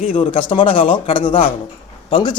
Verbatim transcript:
இது ஒரு கஷ்டமான காலம், கடந்து தான் ஆகணும். பங்கு